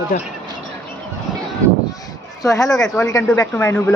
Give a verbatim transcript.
So hello guys, welcome to back to my new vlog.